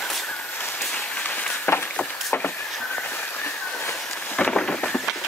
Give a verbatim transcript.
(no speech)